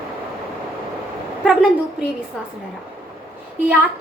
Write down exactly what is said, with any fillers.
ప్రభునందు ప్రియ విశ్వాసులారా, ఈ ఆత్మ